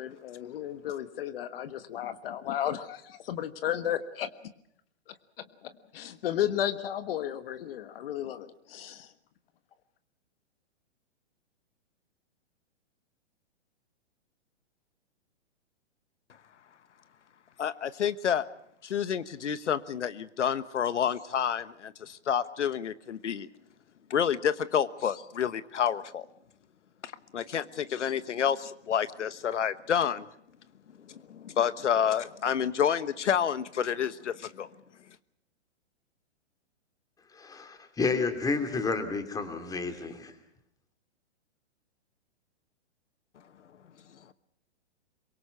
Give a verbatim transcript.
And hearing Billy say that, I just laughed out loud. Somebody turned their head. The Midnight Cowboy over here. I really love it. I think that choosing to do something that you've done for a long time and to stop doing it can be really difficult, but really powerful. And I can't think of anything else like this that I've done, but uh, I'm enjoying the challenge, but it is difficult. Yeah, your dreams are going to become amazing.